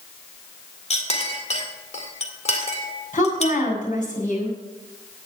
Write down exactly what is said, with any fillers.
Talk loud, the rest of you.